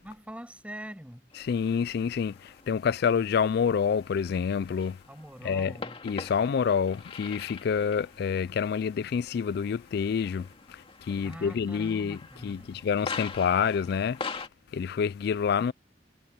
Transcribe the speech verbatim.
Ah, fala sério. Sim, sim, sim. Tem o castelo de Almorol, por exemplo. É, Almorol. isso, Almorol, que fica, é, que era uma linha defensiva do Rio Tejo, que Ah, teve ali, caramba. que, que tiveram os templários, né? Ele foi erguido lá no